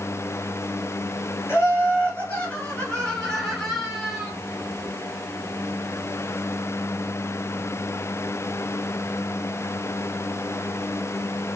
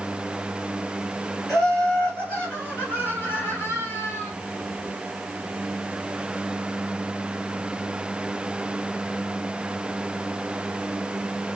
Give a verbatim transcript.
(no speech)